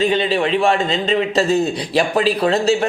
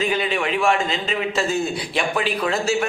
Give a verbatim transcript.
குழந்தைகளுடைய வழிபாடு நின்றுவிட்டது. எப்படி குழந்தை